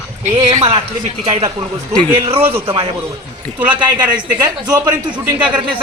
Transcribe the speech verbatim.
हे मला असली भीती काय दाखवू नकोस. तू रोज होतं माझ्या बरोबर. तुला काय करायचं ते कर. जोपर्यंत तू शूटिंग काय करत नाही